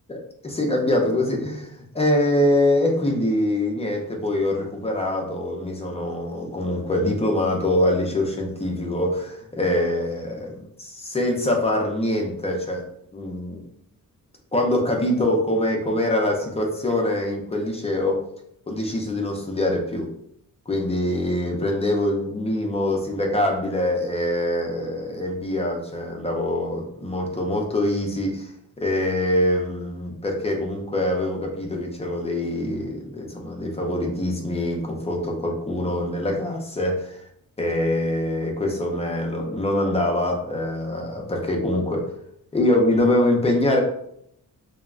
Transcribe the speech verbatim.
E sei cambiato così. E, e quindi niente, poi ho recuperato, mi sono comunque diplomato al liceo scientifico eh, senza far niente, cioè, mh, quando ho capito come com'era la situazione in quel liceo, ho deciso di non studiare più. Quindi prendevo il minimo sindacabile e, e via, cioè andavo molto, molto easy, ehm, perché comunque avevo capito che c'erano dei, insomma, dei favoritismi in confronto a qualcuno nella classe e questo me- non non andava, eh, perché comunque io mi dovevo impegnare.